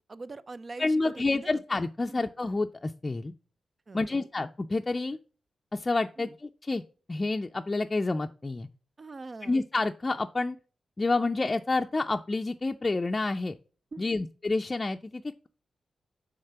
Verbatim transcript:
अगोदर ऑनलाईन पण मग शिकत हे होती जर ना. सारखं-सारखं होत असेल, हां. म्हणजे सा कुठेतरी असं वाटतं, हं. की छे! हे आपल्याला काही जमत नाहीये. पण हे हां. सारखं आपण जेव्हा म्हणजे याचा अर्थ आपली जी काही प्रेरणा आहे, जी हं. इन्स्पिरेशन आहे ती तिथे